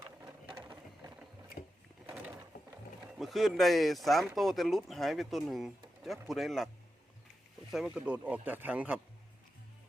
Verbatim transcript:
เมื่อคืนได้สามโตแต่ลุดหายไปตัวหนึ่งจักผู้ใดหลักใส่มันกระโดดออกจากถังครับ